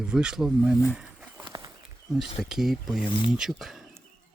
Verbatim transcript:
Вийшло в мене ось такий поємничок.